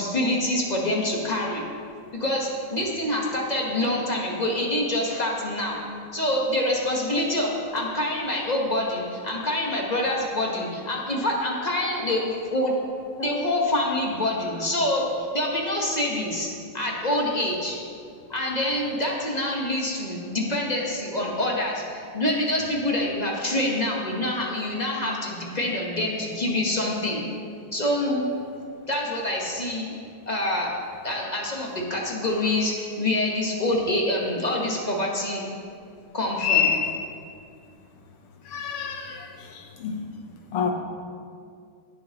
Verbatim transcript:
responsibilities for them to carry, because this thing has started long time ago. It didn't just start now. So the responsibility of I'm carrying my own body, I'm carrying my brother's body, I'm, in fact I'm carrying the whole, the whole family body. So there'll be no savings at old age, and then that now leads to dependency on others. Maybe those people that you have trained now, you now have, you now have to depend on them to give you something. So that's what I see uh, as some of the categories where this old age, um, all this poverty come from. Um.